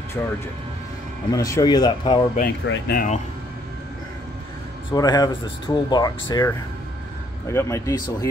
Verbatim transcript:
charge it. I'm going to show you that power bank right now. So what I have is this toolbox here. I got my diesel heater.